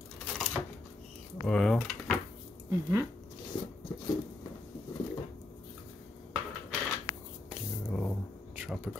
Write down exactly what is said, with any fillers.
oil. Mm-hmm. A little tropical